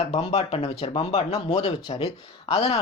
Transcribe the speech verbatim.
பம்பாட் பண்ண வச்சார். பம்பாட்னா மோத வச்சார். அதனால்